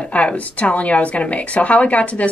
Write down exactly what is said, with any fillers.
I was telling you I was going to make. So how I got to this